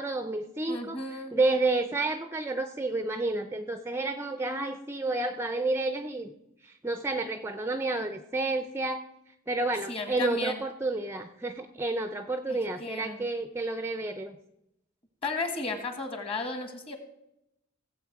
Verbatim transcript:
dos mil cinco, uh-huh. Desde esa época yo los sigo, imagínate, entonces era como que, ay, sí, voy a, va a venir ellos y, no sé, me recuerdan a mi adolescencia, pero bueno, sí, en también. otra oportunidad, en otra oportunidad es que, será que, que logré verlos. Tal vez si viajas a otro lado, no sé si